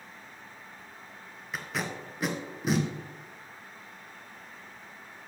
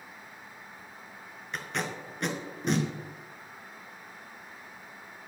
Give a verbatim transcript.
(no speech)